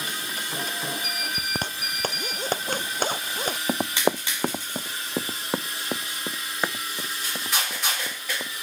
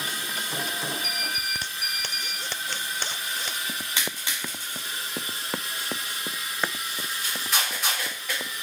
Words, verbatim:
(no speech)